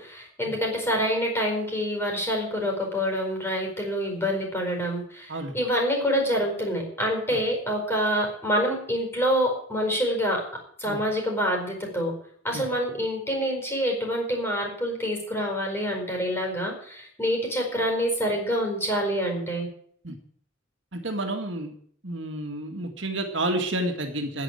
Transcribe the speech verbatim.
ఎందుకంటే సరైన టైంకి వర్షాలు కురవకపోవడం, రైతులు ఇబ్బంది పడడం, అవునండి. ఇవన్నీ కూడా జరుగుతున్నాయి. అంటే ఒక మనం ఇంట్లో మనుషులుగా హ్మ్. సామాజిక బాధ్యతతో అసలు హ్మ్. మనం ఇంటి నుంచి ఎటువంటి మార్పులు తీసుకురావాలి అంటారు? ఇలాగా నీటి చక్రాన్ని సరిగ్గా ఉంచాలి అంటే? హ్మ్. అంటే మనం హ్మ్, ముఖ్యంగా కాలుష్యాన్ని తగ్గించాలి.